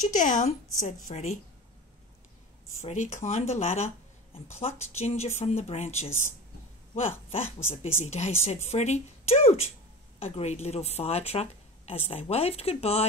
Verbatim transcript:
you down," said Freddie. Freddie climbed the ladder and plucked Ginger from the branches. "Well, that was a busy day," said Freddie. "Toot!" agreed Little Fire Truck as they waved goodbye